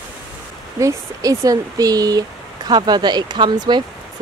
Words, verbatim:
This isn't the cover that it comes with.